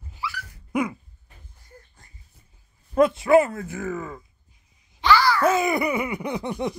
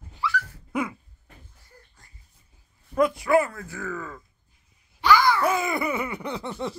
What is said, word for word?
What's wrong with you?